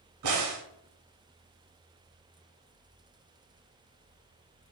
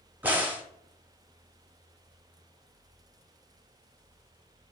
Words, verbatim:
(no speech)